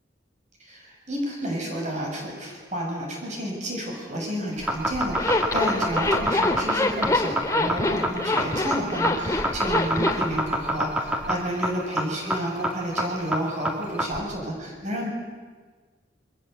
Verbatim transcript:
一般来说的出话呢，出现技术核心很常见的，但只要同时知识共享和不同决策的话呢，就能避免隔阂。那团队的培训啊，公开的交流和互助小组呢，能让